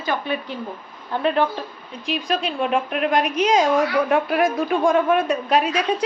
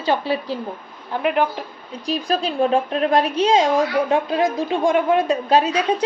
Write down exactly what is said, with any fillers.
Chocolate কিনবো, আমরা doctor চিপসও কিনবো। ডক্টরের বাড়ি গিয়ে ও ডক্টরের দুটো বড় বড় গাড়ি দেখেছি,